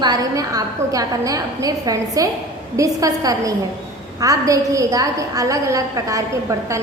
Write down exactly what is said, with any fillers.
बारे में आपको क्या करना है, अपने फ्रेंड से डिस्कस करनी है। आप देखिएगा कि अलग अलग प्रकार के बर्तन